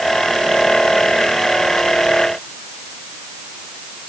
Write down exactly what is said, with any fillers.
(no speech)